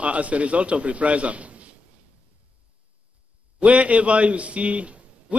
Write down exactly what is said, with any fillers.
as a result of reprisal. Wherever you see